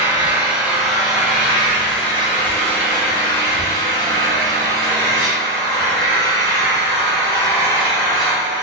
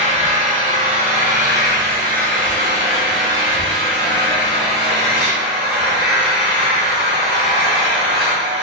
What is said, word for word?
(no speech)